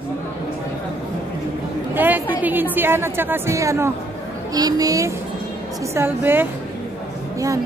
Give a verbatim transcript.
Eh, titingin si Ann at saka si ano, Imi, si Salve. Yan.